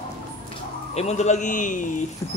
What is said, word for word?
Eh mundur lagi.